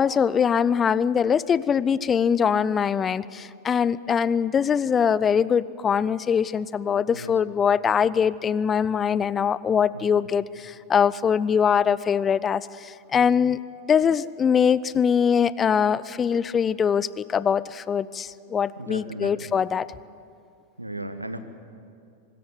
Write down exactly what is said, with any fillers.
So we, I'm having the list, it will be changed on my mind. And and this is a very good conversations about the food, what I get in my mind, and uh, what you get, uh, food you are a favorite as. And this is makes me uh, feel free to speak about the foods what we create for that. Yeah, thank you.